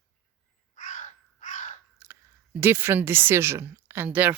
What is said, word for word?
different decision, and therefore